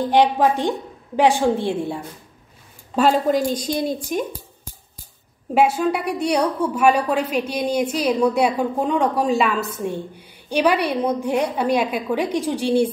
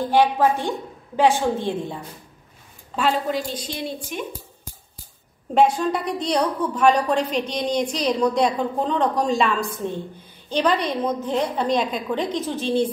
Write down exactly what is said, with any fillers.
এক বাটি বেসন দিয়ে দিলাম, ভালো করে মিশিয়ে নিচ্ছি। বেসনটাকে দিয়েও খুব ভালো করে ফেটিয়ে নিয়েছি, এর মধ্যে এখন কোনো রকম লাম্পস নেই। এবার এর মধ্যে আমি এক এক করে কিছু জিনিস